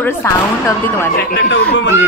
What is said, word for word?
पूरा sound of the command.